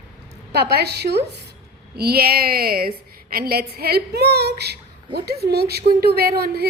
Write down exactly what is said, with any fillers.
Papa's shoes? Yes. And let's help Moksh. What is Moksh going to wear on his